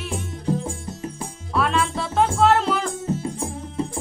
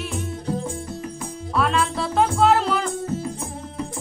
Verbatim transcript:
অনন্ত কর্ম